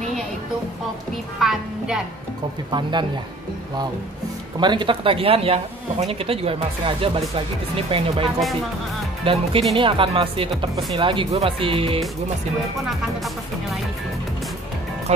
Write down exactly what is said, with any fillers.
Ini yaitu kopi pandan. Kopi pandan ya. Wow. Kemarin kita ketagihan ya. Hmm. Pokoknya kita juga emang sengaja balik lagi ke sini pengen nyobain Karena kopi. Emang, uh, Dan mungkin ini akan masih tetap kesini lagi. Gue masih gue masih Gue pun akan tetap kesini lagi sih.